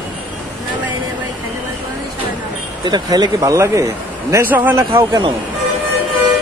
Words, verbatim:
এটা খাইলে কি ভাল লাগে? নেশা হয় না, খাও কেন?